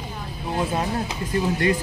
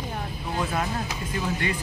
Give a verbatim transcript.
रोजाना किसी को